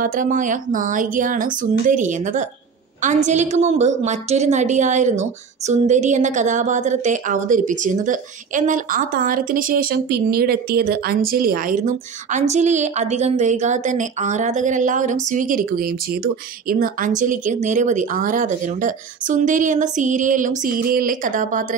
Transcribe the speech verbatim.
കഥാപാത്രമായ നായികയാണ് സുന്ദരി എന്നത്. അഞ്ജലിക്ക് മുമ്പ് മറ്റൊരു നടിയായിരുന്നു സുന്ദരി എന്ന കഥാപാത്രത്തെ അവതരിപ്പിച്ചിരുന്നത്. എന്നാൽ ആ താരത്തിന് ശേഷം പിന്നീട് എത്തിയത് അഞ്ജലി ആയിരുന്നു. അഞ്ജലിയെ അധികം വൈകാതെ തന്നെ ആരാധകരെല്ലാവരും സ്വീകരിക്കുകയും ചെയ്തു. ഇന്ന് അഞ്ജലിക്ക് നിരവധി ആരാധകരുണ്ട്. സുന്ദരി എന്ന സീരിയലിലും സീരിയലിലെ കഥാപാത്ര